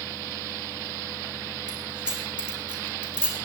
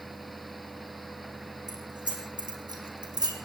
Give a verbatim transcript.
(no speech)